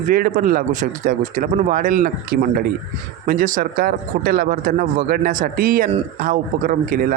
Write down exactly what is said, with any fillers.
वेळ पण लागू शकते त्या गोष्टीला, पण वाढेल नक्की मंडळी. म्हणजे सरकार खोट्या लाभार्थ्यांना वगळण्यासाठी या हा उपक्रम केलेला